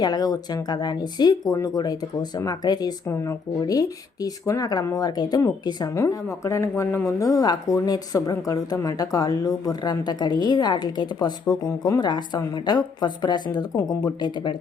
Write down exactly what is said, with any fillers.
ఎలాగో వచ్చాం కదా అనేసి కోడిని కూడా అయితే కోసాము. అక్కడే తీసుకున్నాం కోడి తీసుకుని అక్కడ అమ్మవారికి అయితే మొక్కేసాము. మొక్కడానికి ఉన్న ముందు ఆ కోడిని అయితే శుభ్రం కడుగుతామంట. కాళ్ళు బుర్ర అంతా కడిగి వాటికైతే పసుపు కుంకుమ రాస్తాం అనమాట. పసుపు రాసిన తర్వాత కుంకుమ బొట్టు అయితే పెడతాం.